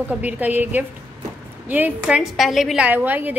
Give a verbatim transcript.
कबीर का ये गिफ्ट, ये फ्रेंड्स पहले भी लाया हुआ है, ये